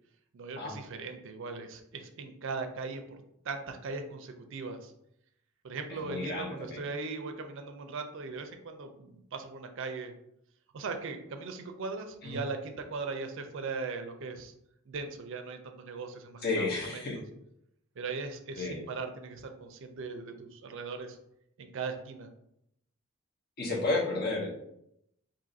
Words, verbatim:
Nueva York es Ajá. diferente, igual, es es en cada calle por tantas calles consecutivas. Por Es ejemplo, muy en Lima, grande cuando estoy también. ahí, voy caminando un buen rato y de vez en cuando paso por una calle. O sea, que camino cinco cuadras y ya a Ujú. la quinta cuadra ya estoy fuera de lo que es denso, ya no hay tantos negocios, es más que nada Sí, apartamentos. Pero ahí es es sin sí. parar, tienes que estar consciente de de tus alrededores en cada esquina. Y se puede perder.